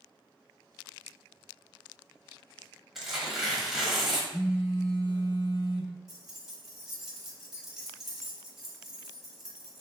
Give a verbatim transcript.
(no speech)